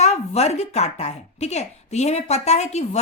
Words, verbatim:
वर्ग काटा है। ठीक है, तो ये हमें पता है कि